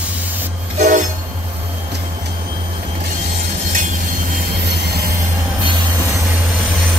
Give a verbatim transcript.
(no speech)